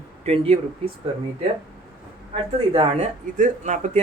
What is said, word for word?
Twenty rupees per metre. അടുത്തത് ഇതാണ്. ഇത് നാൽപ്പത്തി